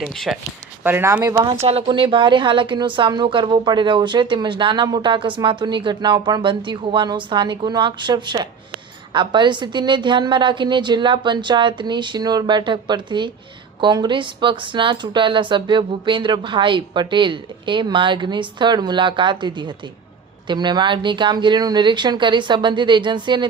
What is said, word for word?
રહેશે. પરિણામે વાહન ચાલકોને ભારે હાલાકીનો સામનો કરવો પડી રહ્યો છે તેમજ નાના મોટા અકસ્માતોની ઘટનાઓ પણ બનતી હોવાનો સ્થાનિકોનો આક્ષેપ છે. આ પરિસ્થિતિને ધ્યાનમાં રાખીને જિલ્લા પંચાયતની શિનોર બેઠક પરથી કોંગ્રેસ પક્ષના ચૂંટાયેલા સભ્ય ભૂપેન્દ્રભાઈ પટેલે માર્ગની સ્થળ મુલાકાત લીધી હતી. તેમણે માર્ગની કામગીરીનું નિરીક્ષણ કરી સંબંધિત એજન્સી અને